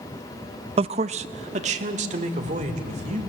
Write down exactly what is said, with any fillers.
Of course, a chance to make a voyage with you